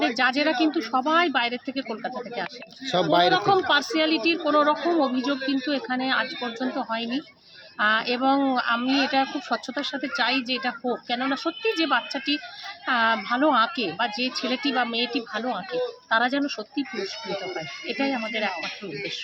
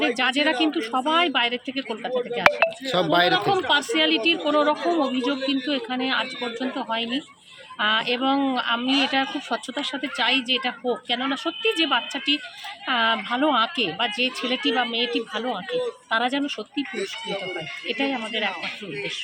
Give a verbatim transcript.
জাজেরা কিন্তু সবাই বাইরের থেকে কলকাতা থেকে আসে, সব বাইরে, রকম পার্সিয়ালিটির কোনো রকম অভিযোগ কিন্তু এখানে আজ পর্যন্ত হয়নি। এবং আমি এটা খুব স্বচ্ছতার সাথে চাই যে এটা হোক, কেননা সত্যি যে বাচ্চাটি ভালো আঁকে বা যে ছেলেটি বা মেয়েটি ভালো আঁকে তারা যেন সত্যি পুরস্কৃত হয়, এটাই আমাদের একমাত্র উদ্দেশ্য।